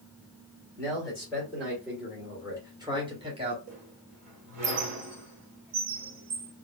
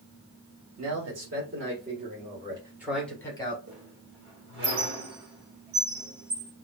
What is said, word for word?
Nell had spent the night figuring over it, trying to pick out